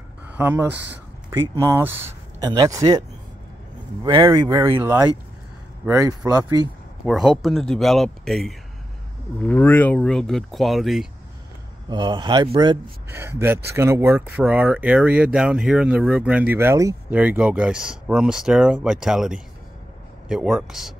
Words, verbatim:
humus, peat moss, and that's it. Very, very light, very fluffy. We're hoping to develop a real, real good quality uh, hybrid that's going to work for our area down here in the Rio Grande Valley. There you go, guys. Vermistera Vitality. It works.